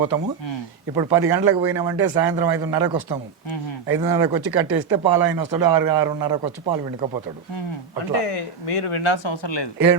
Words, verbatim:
పోతాము. ఇప్పుడు పది గంటలకు పోయినామంటే సాయంత్రం ఐదున్నరకు వస్తాము. ఐదున్నరకు వచ్చి కట్టేస్తే పాలు ఆయన వస్తాడు, ఆరు ఆరున్నరకు వచ్చి పాలు పిండుకపోతాడు. అంటే మీరు వినాల్సిన అవసరం లేదు.